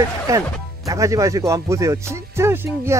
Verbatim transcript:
잠깐 나가지 마시고 한번 보세요. 진짜 신기한